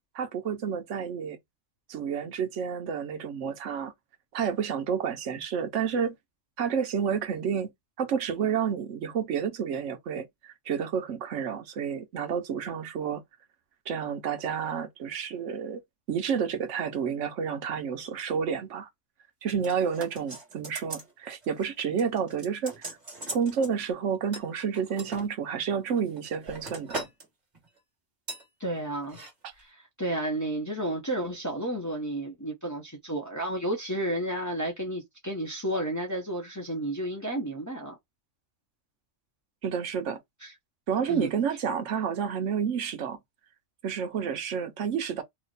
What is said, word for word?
他不会这么在意组员之间的那种摩擦，他也不想多管闲事。但是他这个行为肯定他不只会让你以后别的组员也会觉得会很困扰，所以拿到组上说，这样大家就是一致的这个态度，应该会让他有所收敛吧。就是你要有那种怎么说，也不是职业道德，就是工作的时候跟同事之间相处还是要注意一些分寸的。对啊，对啊，你这种这种小动作你你不能去做，然后尤其是人家来跟你跟你说人家在做这事情，你就应该明白了。是的，是的，主要是你嗯跟他讲，他好像还没有意识到，就是或者是他意识到